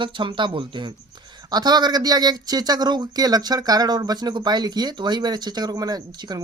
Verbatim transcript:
क्षमता बोलते हैं। अथवा करके दिया गया चेचक रोग के लक्षण, कारण और बचने को उपाय लिखिए, तो वही मेरे चेचक रोग मैंने चिकन